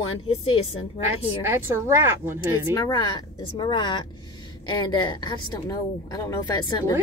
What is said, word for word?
one. It's this one right that's, here. That's a right one, honey. It's my right. It's my right. And uh, I just don't know. I don't know if that's something.